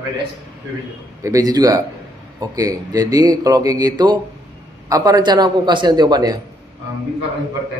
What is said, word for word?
B P S, B P J juga. Oke, jadi kalau kayak gitu, apa rencana aku kasih nanti obatnya? Um,